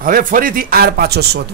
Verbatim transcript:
હવે ફરીથી આર પાછો શોધો.